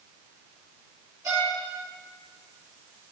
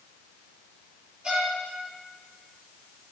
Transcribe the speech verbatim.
(no speech)